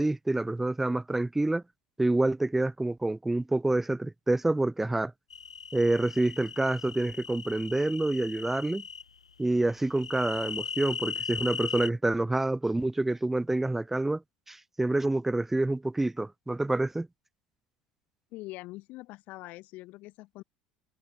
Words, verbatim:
y la persona sea más tranquila, tú igual te quedas como con, con un poco de esa tristeza porque, ajá, eh, recibiste el caso, tienes que comprenderlo y ayudarle, y así con cada emoción, porque si es una persona que está enojada, por mucho que tú mantengas la calma, siempre como que recibes un poquito, ¿no te parece? Sí, a mí sí me pasaba eso. Yo creo que esa fue